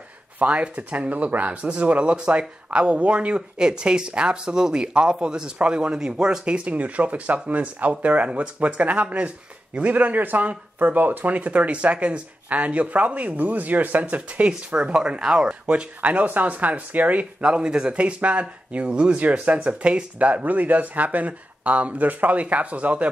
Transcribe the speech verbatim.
five to ten milligrams. So this is what it looks like. I will warn you, it tastes absolutely awful. This is probably one of the worst tasting nootropic supplements out there. And what's, what's going to happen is you leave it under your tongue for about twenty to thirty seconds, and you'll probably lose your sense of taste for about an hour, which I know sounds kind of scary. Not only does it taste bad, you lose your sense of taste. That really does happen. Um, there's probably capsules out there,